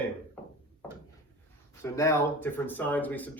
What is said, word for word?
So now different signs we subtract.